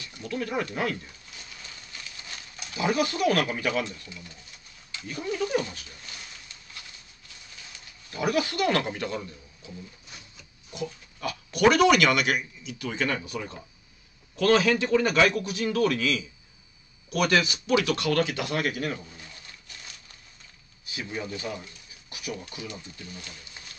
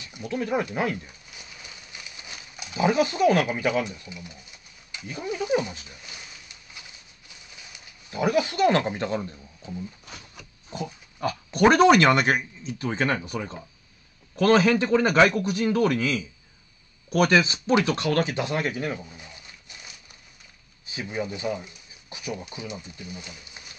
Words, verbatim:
求められてないんだよ。誰が素顔なんか見たがんだよ、そんなもん。いい加減見とけよ、マジで。誰が素顔なんか見たがるんだよ。この、こ、あ、これ通りにやらなきゃいってはいけないの、それか。このへんてこりな外国人通りに、こうやってすっぽりと顔だけ出さなきゃいけないのか、俺は。渋谷でさ、区長が来るなんて言ってる中で。